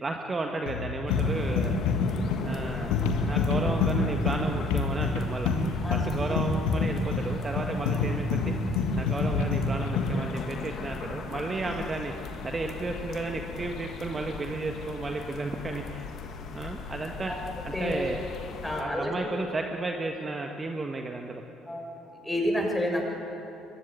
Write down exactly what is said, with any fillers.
లాస్ట్‌గా అంటాడు కదా! దాన్నేమంటారు? ఆహ్, నా గౌరవం కన్నా నీ ప్రాణం ముఖ్యం అని అంటాడు మళ్ళా. ఫస్ట్ గౌరవం అని వెళ్ళిపోతాడు. తర్వాత మళ్ళీ స్టేజ్ మీదకి వచ్చి నా గౌరవం కన్నా నీ ప్రాణం ముఖ్యం అని చెప్పేసి ఇట్లా అంటాడు. మళ్ళీ ఆమె దాన్ని సరే హెల్ప్ చేస్తుంది కదా! నెక్స్ట్ టైం తీసుకొని మళ్ళీ పెళ్లి చేసుకో, మళ్ళీ పిల్లలు కానీ ఆ! అదంతా అంటే ఆ! ఆ అమ్మాయి కొంచెం సాక్రిఫైస్ చేసిన థీమ్‌లు ఉన్నాయి కదా అందులో. ఏది నచ్చలే నాకు.